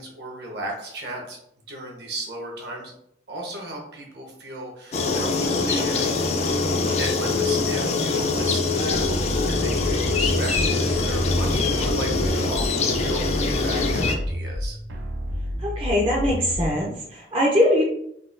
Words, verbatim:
or relaxed chats during these slower times also help people feel their emotions and understand feel listened to and they feel respected. They're much more likely to offer real feedback and ideas. Okay, that makes sense. I do